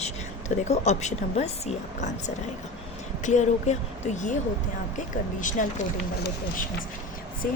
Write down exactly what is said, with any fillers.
तो देखो option number C आपका आंसर आएगा। क्लियर हो गया। तो ये होते हैं आपके कंडीशनल कोडिंग वाले क्वेश्चंस।